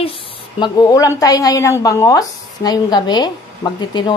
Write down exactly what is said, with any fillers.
Mag-uulam tayo ngayon ng bangos ngayong gabi. Magtitino